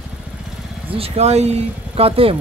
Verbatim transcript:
Zici că ai K T M.